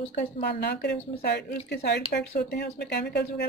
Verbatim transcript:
उसका इस्तेमाल ना करें, उसमें साइड उसके साइड इफ़ेक्ट्स होते हैं, उसमें केमिकल्स वगैरह